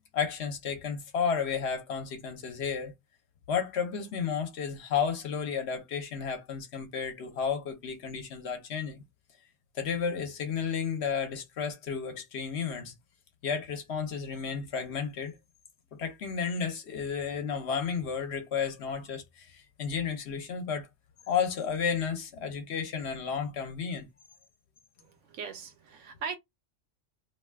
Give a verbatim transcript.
Actions taken far away have consequences here. What troubles me most is how slowly adaptation happens compared to how quickly conditions are changing. The river is signaling the distress through extreme events, yet responses remain fragmented. Protecting the Indus in a warming world requires not just engineering solutions but also awareness, education, and long term vision. Yes. I